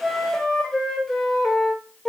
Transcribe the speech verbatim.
(no speech)